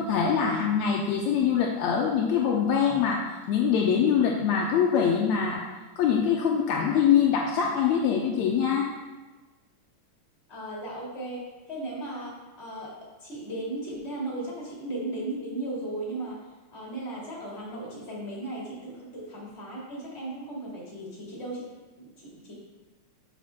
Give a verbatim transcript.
thể là hàng ngày chị sẽ đi du lịch ở những cái vùng ven mà những địa điểm du lịch mà thú vị, mà có những cái khung cảnh thiên nhiên đặc sắc em giới thiệu cho chị nha. À, dạ ok. Thế nếu mà uh, chị đến chị đến Hà Nội chắc là chị cũng đến đến đến nhiều rồi, nhưng mà uh, nên là chắc ở Hà Nội chị dành mấy ngày chị tự tự khám phá, nên chắc em cũng không cần phải chỉ chỉ chị đâu, chị chị chị